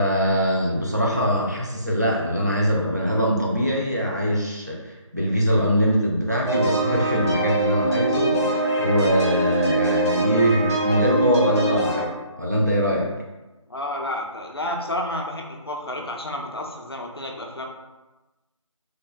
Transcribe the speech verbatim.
آآ بصراحة حاسس لأ، إن أنا عايز أبقى بني آدم طبيعي عايش بالفيزا الunlimited بتاعتي وباسافر في المكان اللي أنا عايزه، ويعني إيه، مش من غير قوة خارقة أو حاجة، والّا أنت إيه رأيك؟ آه لأ، ت لأ بصراحة أنا باحب القوة الخارقة عشان أنا باتأثّر زي ما قُلت لك بأفلام